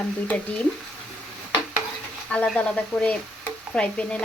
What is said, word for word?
দুইটা ডিম আলাদা আলাদা করে ফ্রাই প্যানে